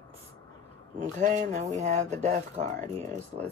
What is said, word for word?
Okay, and then we have the death card here. So let's